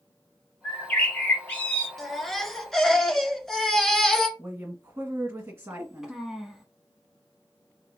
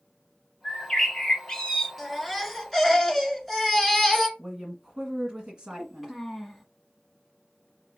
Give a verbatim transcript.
William quivered with excitement.